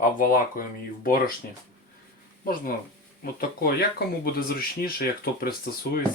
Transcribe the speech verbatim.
обвалакуємо її в борошні. Можна отако, як кому буде зручніше, як хто пристосується.